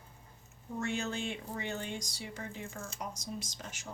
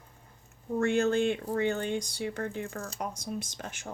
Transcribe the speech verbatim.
really, really super duper awesome special.